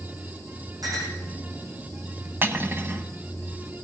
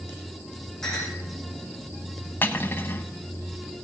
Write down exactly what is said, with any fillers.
(no speech)